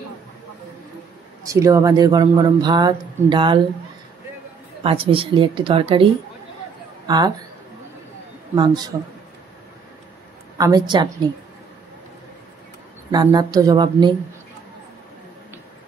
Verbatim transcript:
ছিল আমাদের গরম গরম ভাত, ডাল, পাঁচমিশালি একটি তরকারি আর মাংস, আমের চাটনি। রান্নার তো জবাব নেই।